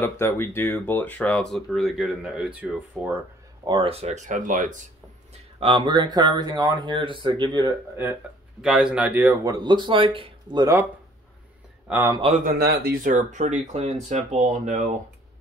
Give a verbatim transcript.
setup that we do. Bullet shrouds look really good in the oh two oh four R S X headlights. Um, we're going to cut everything on here just to give you a, a, guys an idea of what it looks like lit up. Um, other than that, these are pretty clean and simple. No